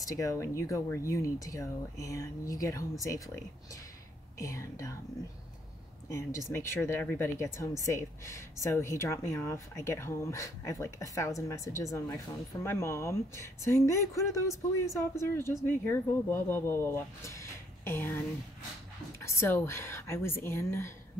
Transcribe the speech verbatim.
to go, and you go where you need to go, and you get home safely. And, um, and just make sure that everybody gets home safe. So he dropped me off. I get home. I have like a thousand messages on my phone from my mom saying, they acquitted those police officers, just be careful, blah, blah, blah, blah, blah. And so I was in